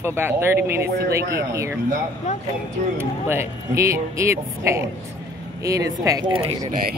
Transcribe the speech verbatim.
for about thirty minutes till they get here. But it it's packed. It is packed out here today.